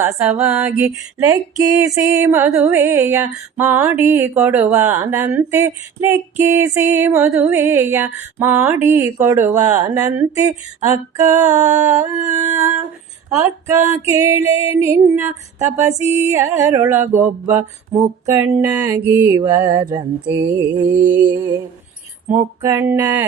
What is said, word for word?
ದಾಸವಾಗಿ ಲೆಕ್ಕಿಸಿ ಮದುವೆಯ ಮಾಡಿ ಕೊಡುವನಂತೆ ಲೆಕ್ಕಿಸಿ ಮದುವೆಯ ಮಾಡಿ ಕೊಡುವನಂತೆ ಅಕ್ಕ ಅಕ್ಕ ಕೇಳೆ ನಿನ್ನ ತಪಸಿಯರೊಳಗೊಬ್ಬ ಮುಕ್ಕಣ್ಣಗಿವರಂತೆ ಮುಕ್ಕಣ್ಣ